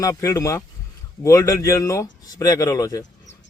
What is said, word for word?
ના ફિલ્ડમાં golden જેલનો spray કરેલો છે.